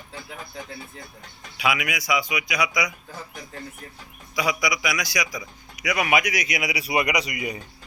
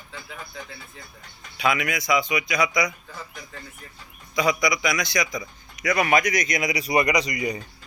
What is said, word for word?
ਅਠਾਨਵੇਂ ਸੱਤ ਸੌ ਚੁਹੱਤਰ ਤਹੱਤਰ ਤਿੰਨ ਛਿਹੱਤਰ। ਜੇ ਆਪਾਂ ਮੱਝ ਦੇਖੀਏ ਨਾ ਤੇਰੇ ਸੂਆ ਕਿਹੜਾ ਸੂਈ ਹੈ ਇਹ?